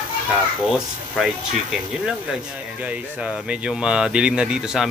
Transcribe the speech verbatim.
Tapos, fried chicken. Yun lang guys. Ayan guys, uh, medyo madilim na dito sa amin.